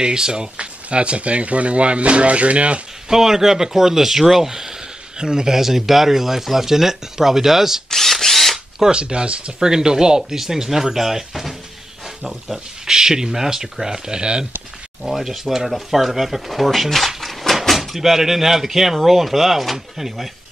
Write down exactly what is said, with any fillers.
So that's a thing. If you're wondering why I'm in the garage right now. I want to grab a cordless drill. I don't know if it has any battery life left in it. Probably does. Of course it does. It's a friggin' DeWalt. These things never die. Not with that shitty Mastercraft I had. Well, I just let out a fart of epic proportions. Too bad I didn't have the camera rolling for that one. Anyway,